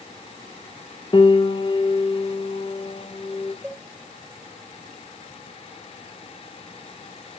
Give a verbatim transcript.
(no speech)